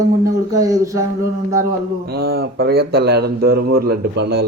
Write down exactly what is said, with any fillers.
ఉడక ఎగుసాయంలో ఉన్నారు వాళ్ళు పరిగెత్తాలి దూరం ఊర్లంటే పండుగ